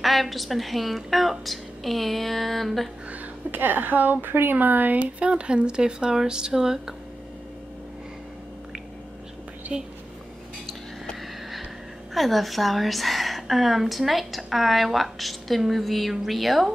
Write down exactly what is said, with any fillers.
I've just been hanging out and look at how pretty my Valentine's Day flowers still look. So pretty. I love flowers. Um, tonight I watched the movie Rio.